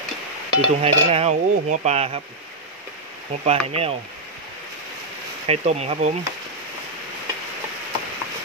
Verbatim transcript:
อยู่ตรงไหนตรงหน้าโอ้หัวปลาครับหัวปลาให้แมวไข่ต้มครับผม